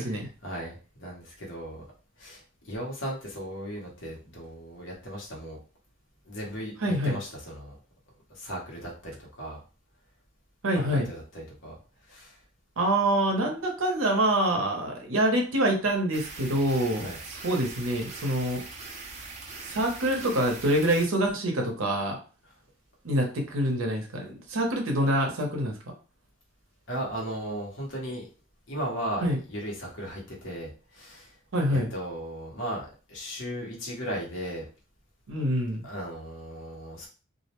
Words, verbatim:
ですね。はい。なんですけど、岩尾さんってそういうのってどうやってました？もう全部言はいってはいました、そのサークルだったりとか、はいはバイトい。だったりとか。ああ、なんだかんだまあ、やれてはいたんですけど、はい。そうですね、その、サークルとかどれぐらい忙しいかとかになってくるんじゃないですかね。サークルってどんなサークルなんですか？あ、あの本当に今ははい、ゆるいサークル入ってて、えっはいはい。と、まあ、週いちぐらいで、うんうん。あの